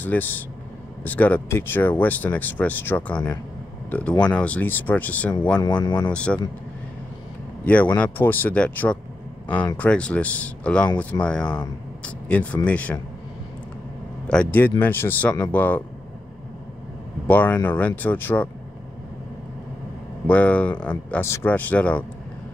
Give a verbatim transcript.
list. It's got a picture of Western Express truck on there. The, the one I was lease purchasing, one one one oh seven. Yeah, when I posted that truck on Craigslist along with my um, information, I did mention something about borrowing a rental truck. Well, I, I scratched that out.